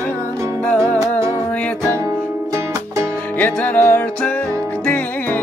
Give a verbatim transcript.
aşkında yeter, yeter artık değil.